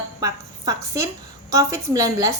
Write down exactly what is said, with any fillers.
vaksin covid sembilan belas